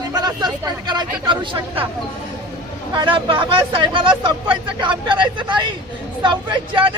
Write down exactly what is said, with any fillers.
मला सस्पेंड करायचं करू शकता, पण बाबासाहेबाला संपवायचं काम करायचं नाही. सव्वीस जानेवारी